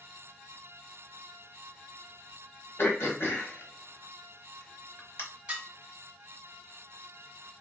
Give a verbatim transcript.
(no speech)